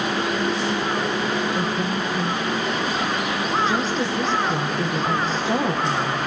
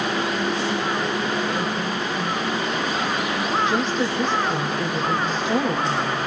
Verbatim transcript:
Just at this point, it will start.